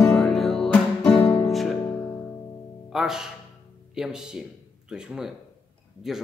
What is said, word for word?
Ля-ля-ля. Лучше эйч эм семь. То есть мы держим